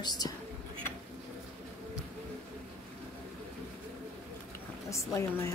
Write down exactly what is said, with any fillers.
First, let's lay on my